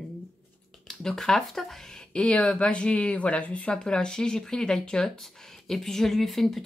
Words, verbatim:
de craft. Et euh, bah, j'ai, voilà, je me suis un peu lâchée, j'ai pris les die cuts et puis je lui ai fait une petite